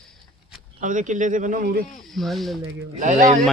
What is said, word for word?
ਆਪਦੇ ਕਿੱਲੇ ਤੇ ਬੰਨੋ ਮੂਰੇ ਮੰਨ ਲੈ ਕੇ